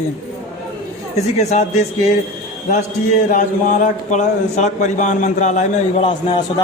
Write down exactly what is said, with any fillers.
इसी के साथ देश के राष्ट्रीय राजमार्ग सड़क परिवहन मंत्रालय में भी बड़ा नया सुधार